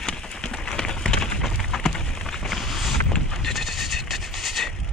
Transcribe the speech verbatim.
(no speech)